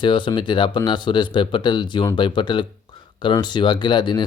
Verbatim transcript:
સેવા સમિતિ રાપરના સુરેશભાઈ પટેલ, જીવણભાઈ પટેલ, કરણસિંહ વાઘેલા, દિનેશ